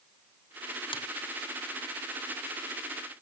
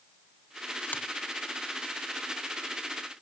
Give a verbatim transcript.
(no speech)